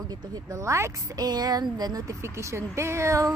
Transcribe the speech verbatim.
Don't forget to hit the likes and the notification bell.